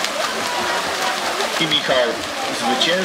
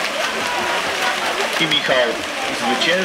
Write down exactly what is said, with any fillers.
I Michał zwycięzca.